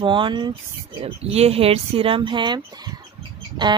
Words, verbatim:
Wands, ये hair serum है।